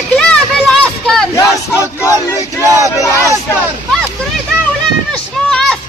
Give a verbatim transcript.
كلاب العسكر، يسقط كل كلاب العسكر. مصر دولة مش معسكر.